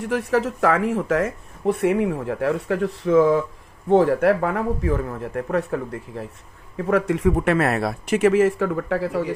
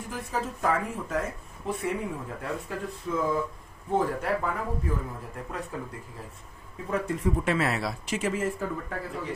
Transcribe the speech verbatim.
तो इसका जो तानी होता है वो सेम ही में हो जाता है और उसका जो वो हो जाता है बाना वो प्योर में हो जाता है। पूरा इसका लुक देखिए गाइस, ये पूरा तिल्फी बूटे में आएगा। ठीक है भैया, इसका दुपट्टा कैसा हो जाएगा?